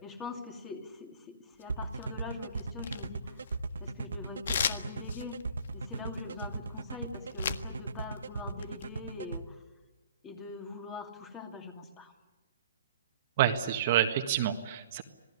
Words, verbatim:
Et je pense que c'est à partir de là, je me questionne, je me dis, est-ce que je devrais peut-être pas déléguer? Et c'est là où j'ai besoin un peu de conseils, parce que le fait de ne pas vouloir déléguer et, et de vouloir tout faire, bah, j'avance pas. Ouais, c'est sûr, effectivement. Ça